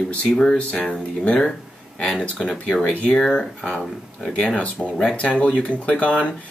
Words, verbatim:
receivers and the emitter, and it's going to appear right here. Um, again, a small rectangle you can click on,